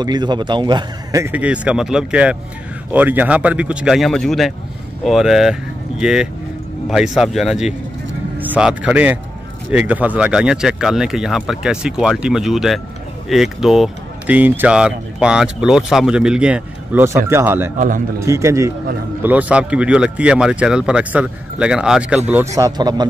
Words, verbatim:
अगली दफ़ा बताऊंगा कि इसका मतलब क्या है। और यहाँ पर भी कुछ गायें मौजूद हैं और ये भाई साहब जो है ना जी साथ खड़े हैं। एक दफ़ा ज़रा गायें चेक कर लें कि यहाँ पर कैसी क्वालिटी मौजूद है। एक दो तीन चार पाँच बलोच साहब मुझे मिल गए हैं। बलोच साहब क्या हाल है? अल्हम्दुलिल्लाह ठीक है जी। बलोच साहब की वीडियो लगती है हमारे चैनल पर अक्सर, लेकिन आजकल बलोच साहब थोड़ा